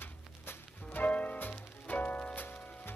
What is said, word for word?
(no speech)